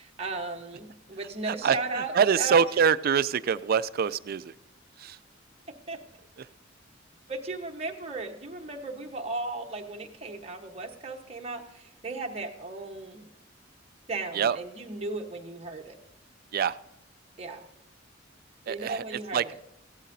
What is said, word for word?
um, with no startup. That is so characteristic of West Coast music. But you remember it. You remember we were all, like when it came out, when West Coast came out, they had their own sound, yep. and you knew it when you heard it. Yeah. Yeah. You it, it's like, it.